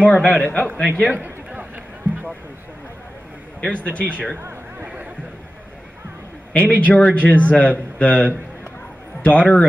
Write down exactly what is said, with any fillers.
More about it. Oh, thank you. Here's the t-shirt. Amy George is uh, the daughter